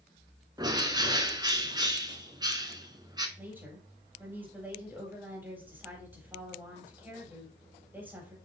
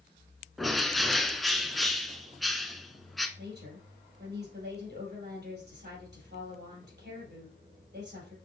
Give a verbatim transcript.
Later, when these belated overlanders decided to follow on to Caribou, they suffered